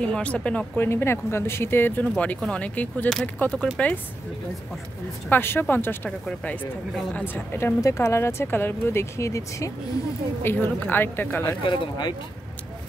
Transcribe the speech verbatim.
হোয়াটসঅ্যাপে নক করে নেবেন। এখন কিন্তু শীতের জন্য বডিকন অনেকেই খুঁজে থাকে। কত করে প্রাইস? পাঁচশো পঞ্চাশ টাকা করে প্রাইস থাকবে। আচ্ছা, এটার মধ্যে কালার আছে, কালারগুলো দেখিয়ে দিচ্ছি। এই হলো আরেকটা কালার,